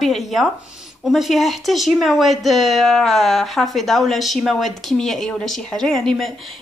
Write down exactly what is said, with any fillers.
طبيعيه وما فيها حتى شي مواد حافظه ولا شي مواد كيميائيه ولا شي حاجه، يعني